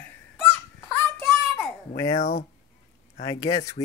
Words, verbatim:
Well, I guess we